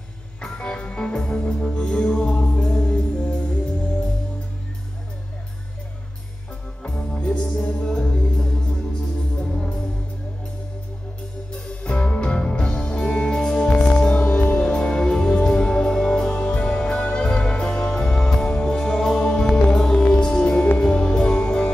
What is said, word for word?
You are very, very low. It's never easy to find.